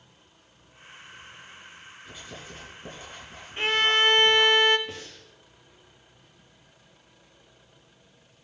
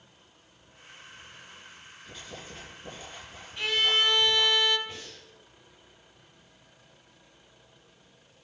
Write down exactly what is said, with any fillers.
(no speech)